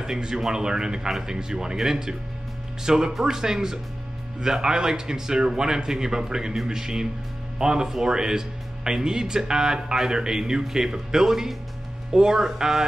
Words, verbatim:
things you want to learn and the kind of things you want to get into. So the first things that I like to consider when I'm thinking about putting a new machine on the floor is I need to add either a new capability or add